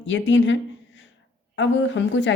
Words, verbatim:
ये तीन हैं। अब हमको चाहिए